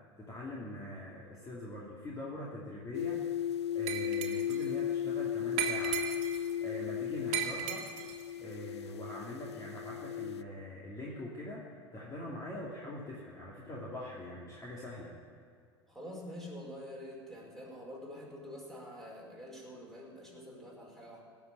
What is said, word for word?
تتعلم السيلز برضه في دوره تدريبيه المفروض ان هي تشتغل كمان ساعه ما تيجي نحضرها وهعمل لك يعني هبعت لك اللينك وكده تحضرها معايا وتحاول تفهم. على فكره ده بحر يعني مش حاجه سهله. خلاص ماشي والله يا ريت يعني فاهم. هو برضه الواحد برضه وسع مجال شغله فاهم، مبقاش مثلا واقف على حاجه واحده.